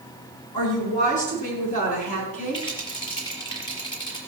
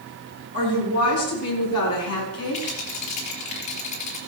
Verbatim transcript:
Are you wise to be without a hat cake?